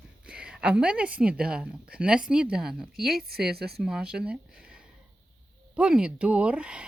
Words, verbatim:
А в мене сніданок. На сніданок яйце засмажене, помідор,